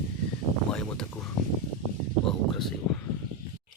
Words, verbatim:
маємо таку вагу красиву.